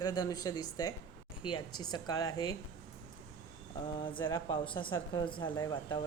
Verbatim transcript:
इंद्रधनुष्य दिसतंय. ही आजची सकाळ आहे. जरा पावसासारखं झालं आहे वातावरण.